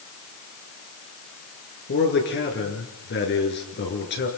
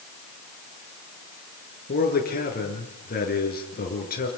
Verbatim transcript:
or the cabin, that is, the hotel,